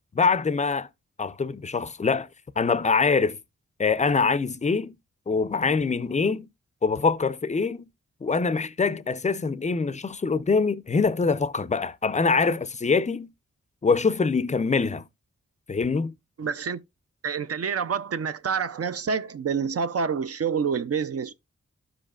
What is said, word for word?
بعد ما ارتبط بشخص، لا، انا ابقى عارف آه، انا عايز ايه، وبعاني من ايه، وبفكر في ايه، وانا محتاج اساسا ايه من الشخص اللي قدامي. هنا ابتدي افكر بقى، ابقى انا عارف اساسياتي واشوف اللي يكملها. فاهمني؟ بس انت انت ليه ربطت انك تعرف نفسك بالسفر والشغل والبيزنس؟